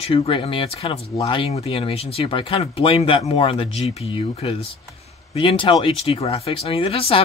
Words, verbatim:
too great. I mean, it's kind of lagging with the animations here, but I kind of blame that more on the G P U, because the Intel H D graphics, I mean, it does have